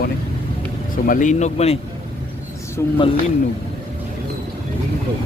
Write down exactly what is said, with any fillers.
Sumalinog man eh. Sumalinog.